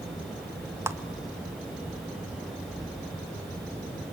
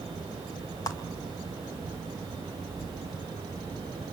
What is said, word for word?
(no speech)